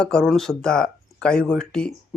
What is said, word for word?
करून सुद्धा काही गोष्टी